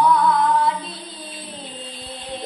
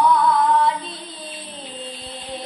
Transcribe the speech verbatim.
(no speech)